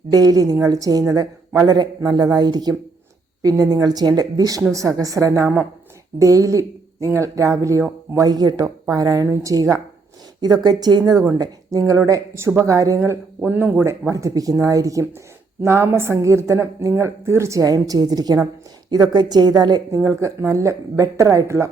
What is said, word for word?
Daily നിങ്ങൾ ചെയ്യുന്നത് വളരെ നല്ലതായിരിക്കും. പിന്നെ നിങ്ങൾ ചെയ്യേണ്ട വിഷ്ണു സഹസ്രനാമം ഡെയിലി നിങ്ങൾ രാവിലെയോ വൈകിട്ടോ പാരായണം ചെയ്യുക. ഇതൊക്കെ ചെയ്യുന്നത് കൊണ്ട് നിങ്ങളുടെ ശുഭകാര്യങ്ങൾ ഒന്നും കൂടെ വർദ്ധിപ്പിക്കുന്നതായിരിക്കും. നാമസങ്കീർത്തനം നിങ്ങൾ തീർച്ചയായും ചെയ്തിരിക്കണം. ഇതൊക്കെ ചെയ്താലേ നിങ്ങൾക്ക് നല്ല ബെറ്ററായിട്ടുള്ള